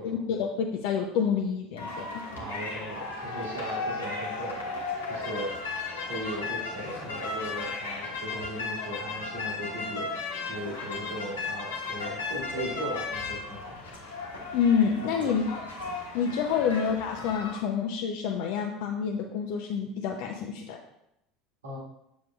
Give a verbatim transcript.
这个会比较有动力一点。对。因为像之前那种，就是会有一些那个啊，普通的同学，他们现在对自己有有一种啊，说可以做的还是很好。嗯，那你你之后有没有打算从事什么样方面的工作是你比较感兴趣的？啊，